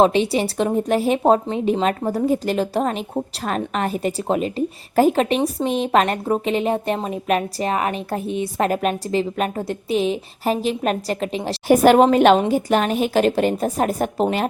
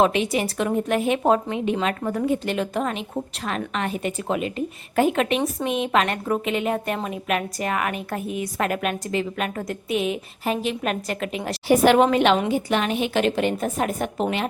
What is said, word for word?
पॉटही change करून घेतलं। हे पॉट मी डीमार्टमधून घेतलेलं होतं आणि खूप छान आहे त्याची क्वालिटी। काही कटिंग्स मी पाण्यात ग्रो केलेल्या होत्या मनी प्लांटच्या आणि काही स्पायडर प्लांटचे बेबी प्लांट होते ते, हँगिंग प्लांटच्या कटिंग, हे सर्व मी लावून घेतलं आणि हे करेपर्यंत साडेसात पावणे आठ